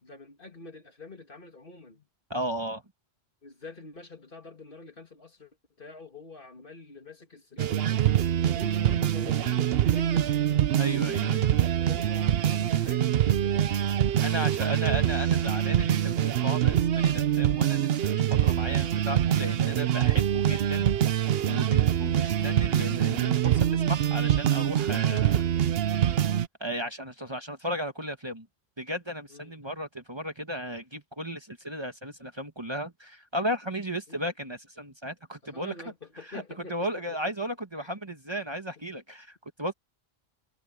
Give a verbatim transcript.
ده من اجمد الافلام اللي اتعملت عموما. اه اه. بالذات المشهد بتاع ضرب النار اللي كان في القصر بتاعه، هو عمال ماسك السلاح. ايوه ايوه. انا عشان انا انا انا زعلان ان احنا مش بعض اسماء الافلام، وانا لسه فتره معايا بتاعته لان انا بحبه جدا ومستني الفرصه تسمح علشان اروح آه، عشان عشان اتفرج على كل افلامه. بجد انا مستني مره في مره كده اجيب كل سلسله سلاسل افلامه كلها. الله يرحم يجي بيست بقى، كان اساسا ساعتها كنت بقول لك كنت بقول لك عايز اقول لك كنت بحمل ازاي، انا عايز احكي لك. كنت بص